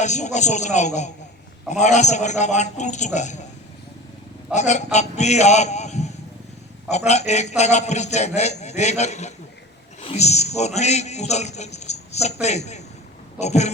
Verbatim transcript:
का सोचना होगा, हमारा सबर का बांध टूट चुका है। अगर अब भी आप अपना एकता का परिचय देकर इसको नहीं कुचल सकते तो फिर